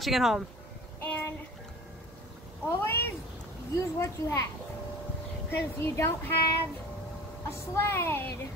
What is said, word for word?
Watching at home. And always use what you have. Because if you don't have a sled,